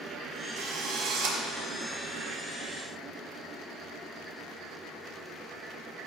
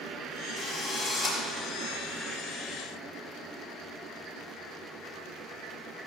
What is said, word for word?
(no speech)